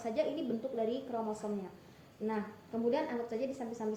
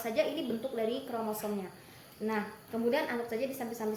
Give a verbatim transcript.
saja ini bentuk dari kromosomnya. Nah, kemudian anggap saja di samping-samping